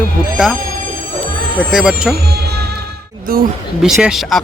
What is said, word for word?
ভুট্টা দেখতে পাচ্ছ, কিন্তু বিশেষ